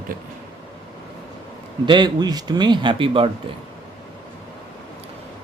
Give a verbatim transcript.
They wished me happy birthday.